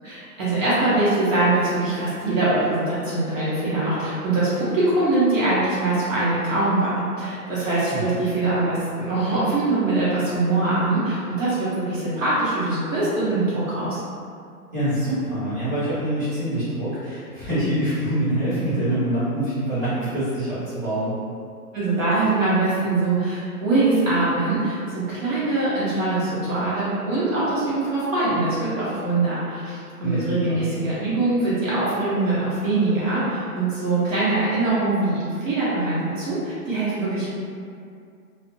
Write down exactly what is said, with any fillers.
Also erstmal will ich dir sagen, dass wirklich fast jeder bei Präsentationen kleine Fehler macht und das Publikum nimmt die eigentlich meist vor allem kaum wahr. Das heißt, sprich die Mhm. Fehler am besten noch offen und mit etwas Humor an und das wirkt wirklich sympathisch, wie du so bist und nimmt Druck raus. Ja, super. Ja, weil ich habe nämlich ziemlich Druck, welche Übungen helfen denn, um Lampenfieber langfristig abzubauen? Also da helfen am besten so ruhiges Atmen, so kleine Entspannungsrituale und auch das Üben vor Freunden. Das wirkt oft Wunder. Und Ja, mit super. regelmäßiger Übung wird die Aufregung dann auch weniger. Und so kleine Erinnerungen wie Fehler gehören dazu, die helfen wirklich